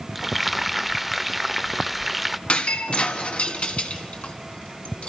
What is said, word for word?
(no speech)